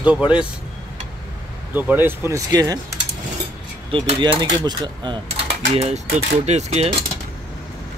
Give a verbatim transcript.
दो बड़े दो बड़े स्पून इसके हैं, दो बिरयानी के मुश्किल हाँ ये है, दो छोटे इसके हैं,